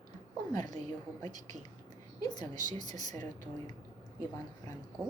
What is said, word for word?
Померли його батьки. Він залишився сиротою. Іван Франко